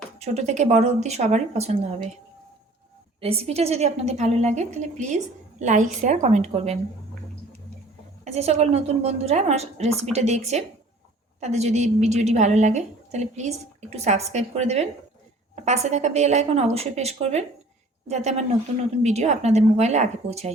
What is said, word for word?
ছোট থেকে বড় অবধি সবারই পছন্দ হবে। রেসিপিটা যদি আপনাদের ভালো লাগে তাহলে প্লিজ লাইক শেয়ার কমেন্ট করবেন। যে সকল নতুন বন্ধুরা আমার রেসিপিটা দেখছে তাদের যদি ভিডিওটি ভালো লাগে তাহলে প্লিজ একটু সাবস্ক্রাইব করে দেবেন, আর পাশে থাকা বেল আইকন অবশ্যই প্রেস করবেন যাতে আমার নতুন নতুন ভিডিও আপনাদের মোবাইলে আগে পৌঁছায়।